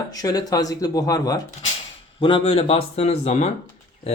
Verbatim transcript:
Şöyle tazikli buhar var. Buna böyle bastığınız zaman